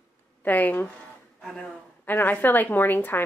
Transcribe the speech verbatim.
thing. I know. I don't know. I feel like morning time